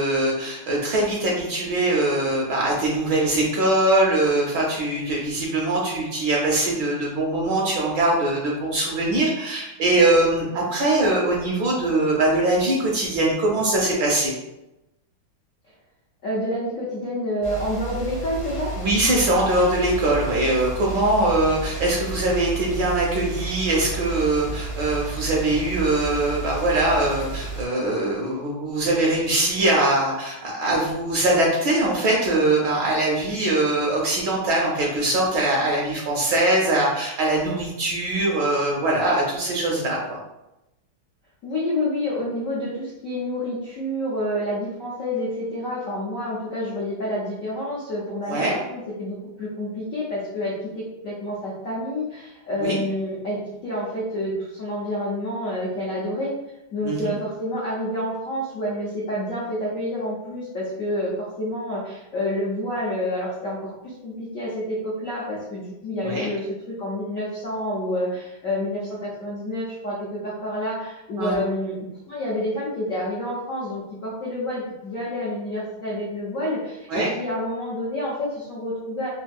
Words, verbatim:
heu, très vite habitué, heu, bah, à tes nouvelles écoles, heu, enfin tu tu visiblement tu tu y as passé de de bons moments, tu en gardes, de bons souvenirs et hem, après, heu, au niveau de, bah, de la vie quotidienne, comment ça s'est passé? Heu, de la vie quotidienne, heu, en dehors de l'école peut-être? Oui, c'est ça, en dehors de l'école, ouais, heu, comment, heu, est-ce que vous avez été bien accueillis? Est-ce que, heu heu, vous avez eu, heu, bah, voilà, heu heu, vous vous avez réussi à à à vous adapter en fait, heu, ben, à la vie, heu, occidentale en quelque sorte, à la à la vie française, à à la nourriture, heu, voilà, à toutes ces choses-là, quoi? Oui, oui, oui, au niveau de tout ce qui est nourriture, heu, la vie française et cetera, enfin moi en tout cas je voyais pas la différence. Heu, pour ma Ouais, sœur, c'était beaucoup plus compliqué parce qu'elle quittait complètement sa famille, oui. hem, elle quittait en fait, heu, tout son environnement, heu, qu'elle adorait. Donc Mmh. heu, forcément arrivée en France où elle ne s'est pas bien fait accueillir en plus parce que, heu, forcément, heu heu, le voile, heu, alors c'était encore plus compliqué à cette époque-là parce que du coup il y a eu, Ouais. heu, ce truc en mille neuf cents ou heu heu, mille neuf cent quatre-vingt-dix-neuf je crois quelque part par là où, Hein. hem, pourtant il y avait des femmes qui étaient arrivées en France, donc qui portaient le voile, qui pouvaient aller à l'université avec le voile et Ouais. qui, à un moment donné, en fait, se sont retrouvées à